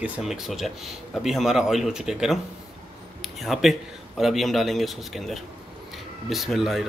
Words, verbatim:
से मिक्स हो जाए। अभी हमारा ऑयल हो चुका है गर्म यहाँ पे, और अभी हम डालेंगे इसको इसके अंदर। बिस्मिल्लाह।